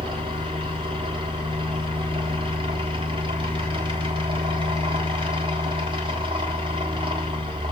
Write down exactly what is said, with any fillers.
(no speech)